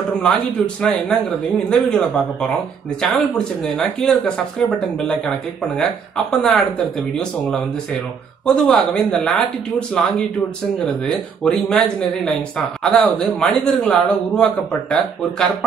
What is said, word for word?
மற்றும் லாங்கிடியூட்ஸ்னா என்னங்கிறதையும் இந்த வீடியோல பார்க்க போறோம். இந்த சேனல் பிடிச்சிருந்ததுன்னா கீழே இருக்க சப்ஸ்கிரைப் பட்டன் பெல் ஐகானை கிளிக் பண்ணுங்க. அப்பதான் அடுத்தடுத்த வீடியோஸ் உங்களை வந்து சேரும். பொதுவாகவே இந்த லாட்டிடியூட்ஸ் லாங்கிடியூட்ஸ்ங்கிறது ஒரு இமேஜினரி லைன்ஸ் தான். அதாவது மனிதர்களால உருவாக்கப்பட்ட ஒரு கற்பனை